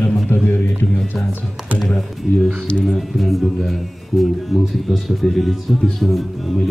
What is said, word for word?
मन्तव्यहरू यहाँ टुङ्ग्याउन चाहन्छु। धन्यवाद। यो सिनेमा पुराण बङ्गालको मङ्सिर दस गते रिलिज छ, त्यसमा मैले